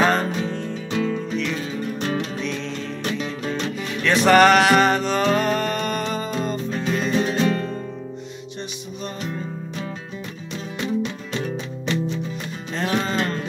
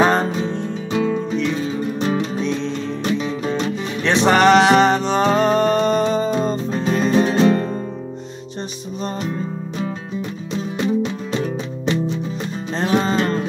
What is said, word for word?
I need you, need me. Yes, I love you, just to love you. And I'm